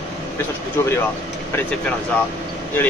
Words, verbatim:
bezpečnosti đubriva, precjepljena za ili